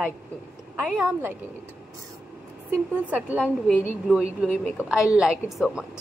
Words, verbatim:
like it. I am liking it. Simple, subtle and very glowy glowy makeup. I like it so much.